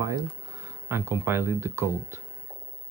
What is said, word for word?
file and compile the code.